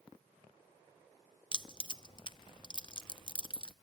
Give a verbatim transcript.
(no speech)